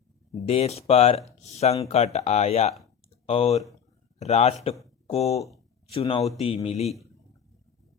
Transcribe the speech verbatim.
देश पर संकट आया और राष्ट्र को चुनौती मिली।